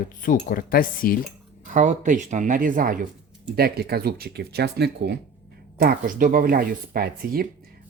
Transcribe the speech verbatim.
цукор та сіль. Хаотично нарізаю декілька зубчиків часнику. Також додаю спеції.